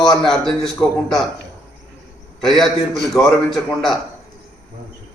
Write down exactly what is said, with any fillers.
వారిని అర్థం చేసుకోకుండా ప్రజా తీర్పుని గౌరవించకుండా